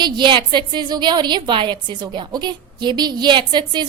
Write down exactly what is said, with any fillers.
ये x axis हो गया और ये वाई एक्सिस हो गया। ओके, ये भी ये एक्स एक्सिस